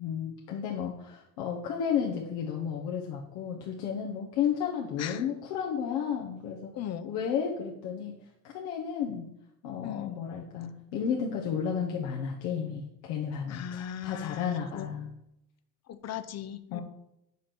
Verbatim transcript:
음 근데 뭐 어 큰애는 인제 그게 너무 억울해서 왔고 둘 째는 "뭐 괜찮아. 너무 쿨한 거야." 뭐 그래서 어머. "왜?" 그랬더니 큰애는 어 음. 뭐랄까 일이 등까지 올라간 게 많아 게임이 걔네 반은. 자 다 아 잘하나 그래서 봐. 억울하지. 어 음.